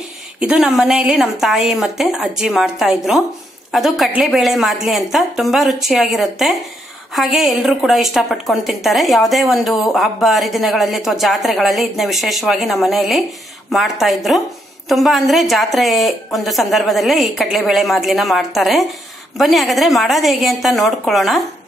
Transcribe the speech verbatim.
ಇದು ನಮ್ಮ ಮನೆಯಲ್ಲಿ ನಮ್ಮ ತಾಯಿ ಮತ್ತೆ ಅಜ್ಜಿ ಮಾಡ್ತಾ ಇದ್ರು. ಅದು ಕಡಲೆಬೇಳೆ ಮಾದ್ಲಿ ಅಂತ ತುಂಬಾ ರುಚಿಯಾಗಿರುತ್ತೆ. ಹಾಗೆ ಎಲ್ಲರೂ ಕೂಡ ಇಷ್ಟಪಟ್ಕೊಂಡು ತಿಂತಾರೆ. ಯಾವುದೇ ಒಂದು ಹಬ್ಬ ಹರಿದಿನಗಳಲ್ಲಿ ಅಥವಾ ಜಾತ್ರೆಗಳಲ್ಲಿ ಇದನ್ನ ವಿಶೇಷವಾಗಿ ನಮ್ಮ ಮನೆಯಲ್ಲಿ ಮಾಡ್ತಾ ಇದ್ರು. ತುಂಬಾ ಅಂದ್ರೆ ಜಾತ್ರೆ ಒಂದು ಸಂದರ್ಭದಲ್ಲಿ ಈ ಕಡಲೆಬೇಳೆ ಮಾದ್ಲಿನ ಮಾಡ್ತಾರೆ. ಬನ್ನಿ ಹಾಗಾದ್ರೆ ಮಾಡೋದು ಹೇಗೆ ಅಂತ ನೋಡ್ಕೊಳ್ಳೋಣ.